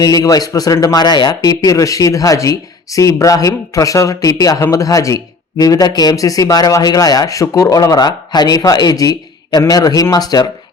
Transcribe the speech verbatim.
league vice പ്രസിഡന്റുമാരായ P P Rasheed Haji, C Ibrahim, treasurer T P Ahmed Haji, വിവിധ K M C C ഭാരവാഹികളായ Shukkur Olavara, Haneefa A G, M A Rahim master,